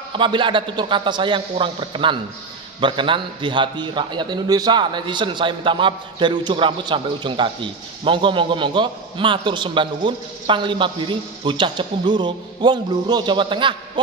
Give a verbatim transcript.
apabila ada tutur kata saya yang kurang berkenan berkenan di hati rakyat Indonesia, netizen, saya minta maaf dari ujung rambut sampai ujung kaki. Monggo monggo monggo matur sembah nuwun Panglima Biring bocah cepung bluro wong Bluro Jawa Tengah.